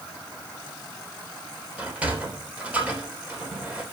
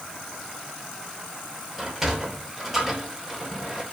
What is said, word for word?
(no speech)